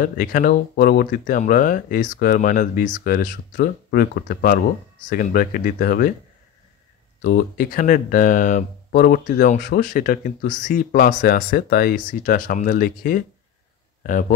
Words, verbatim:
এখানেও পরবর্তীতে আমরা এ স্কোয়ার মাইনাস বি স্কোয়ারের সূত্র প্রয়োগ করতে পারবো, সেকেন্ড ব্র্যাকেট দিতে হবে। তো এখানে পরবর্তী যে অংশ সেটা কিন্তু সি প্লাসে আছে, তাই সিটা সামনে লিখে